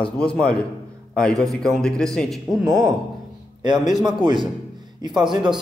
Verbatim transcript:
as duas malhas. Aí vai ficar um decrescente. O nó é a mesma coisa. E fazendo assim